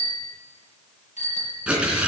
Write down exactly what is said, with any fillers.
(no speech)